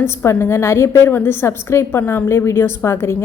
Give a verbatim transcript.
பண்ணுங்கள். நிறைய பேர் வந்து சப்ஸ்கிரைப் பண்ணாமலே வீடியோஸ் பார்க்குறீங்க.